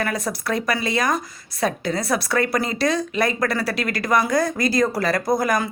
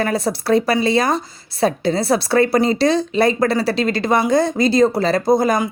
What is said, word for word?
சேனலை சப்ஸ்கிரைப் பண்ணலையா? சட்டுன்னு சப்ஸ்கிரைப் பண்ணிவிட்டு லைக் பட்டனை தட்டி விட்டுட்டு வாங்க. வீடியோக்குள்ளார போகலாம்.